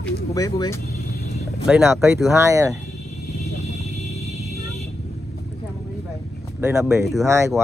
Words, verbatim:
Bố bế, bố bế. Đây là cây thứ hai này. Đây là bể thứ hai của